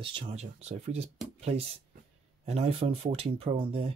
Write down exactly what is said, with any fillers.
this charger. So if we just place an iPhone fourteen Pro on there,